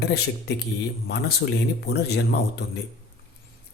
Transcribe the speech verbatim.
శక్తికి మనసు లేని పునర్జన్మ అవుతుంది.